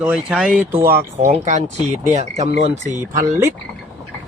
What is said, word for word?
โดยใช้ตัวของการฉีดเนี่ยจำนวน สี่พัน ลิตร